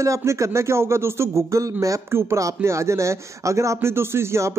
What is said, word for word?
आपने करना क्या होगा दोस्तों, गूगल मैप के ऊपर आपने आ जाना है। अगर आपने दोस्तों यहाँ पर